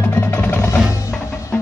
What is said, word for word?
(no speech)